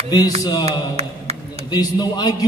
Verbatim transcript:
There's, uh, there's no argument.